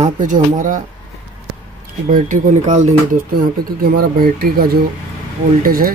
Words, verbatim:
यहाँ पे जो हमारा बैटरी को निकाल देंगे दोस्तों यहाँ पे, क्योंकि हमारा बैटरी का जो वोल्टेज है